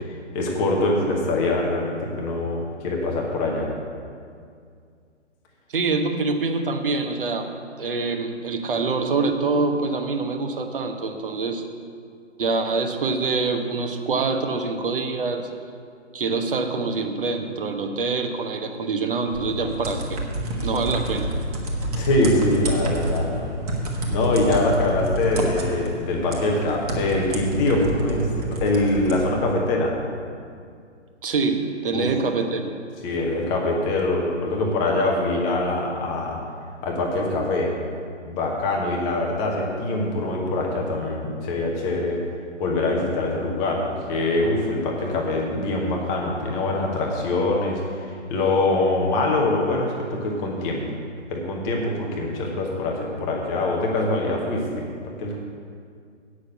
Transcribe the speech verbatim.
es corto y pues la estadía la gente no quiere pasar por allá. Sí, es lo que yo pienso también, o sea, em, el calor sobre todo, pues a mí no me gusta tanto, entonces ya después de unos cuatro o cinco días quiero estar como siempre dentro del hotel con aire acondicionado, entonces ya para qué, no vale la pena. Sí, sí, claro, claro. No, y ya ahora que hablaste de- del Parque del, Ca- del Quindío, pues, el- la zona cafetera. Sí, del eje Uf, cafetero. sí, el cafetero. Recuerdo que por allá fui a la- a- al Parque del Café. Bacano, y la verdad hace tiempo no voy por allá también. Sería chévere volver a visitar ese lugar. Porque uf, el Parque del Café es bien bacano, tiene buenas atracciones. Lo malo o lo bueno es que toca ir con tiempo. Ir con tiempo porque hay muchas cosas por hacer por allá. ¿Vos de casualidad fuiste? ¿Por qué?